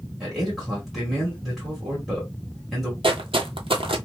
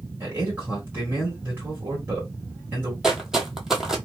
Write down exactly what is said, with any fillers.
At eight o'clock they man the twelve-oared boat, and the